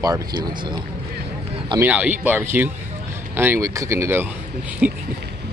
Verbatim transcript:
barbecuing, so I mean, I'll eat barbecue. I ain't with cooking it though.